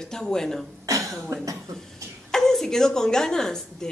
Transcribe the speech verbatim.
Está bueno, está bueno. ¿Alguien se quedó con ganas de